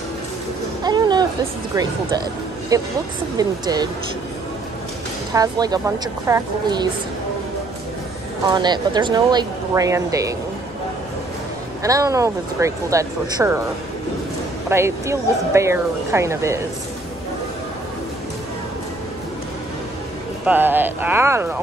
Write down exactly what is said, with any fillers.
I don't know if this is Grateful Dead. It looks vintage. It has like a bunch of cracklies on it, but there's no like branding. And I don't know if it's Grateful Dead for sure, but I feel this bear kind of is. But I don't know.